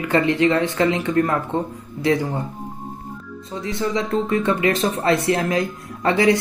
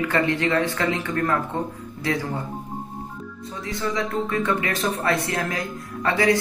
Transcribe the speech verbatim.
कर लीजिएगा, इसका लिंक भी मैं आपको दे दूंगा। So this were the two quick updates of I C M आई। अगर